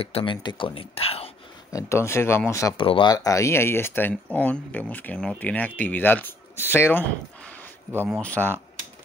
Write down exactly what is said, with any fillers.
directamente conectado. Entonces vamos a probar ahí, ahí está en on, vemos que no tiene actividad cero. Vamos a